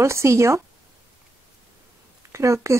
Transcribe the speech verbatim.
bolsillo. Creo que